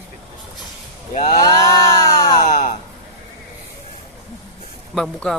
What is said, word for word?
Ya. Bang buka.